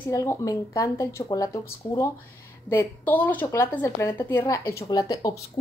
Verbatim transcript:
decir algo, me encanta el chocolate oscuro. De todos los chocolates del planeta Tierra, el chocolate oscuro